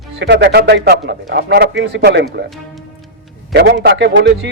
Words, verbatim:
সেটা দেখার দায়িত্ব আপনাদের, আপনারা প্রিন্সিপাল এমপ্লয়ার। এবং তাকে বলেছি